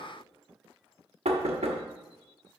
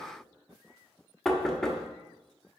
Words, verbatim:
(no speech)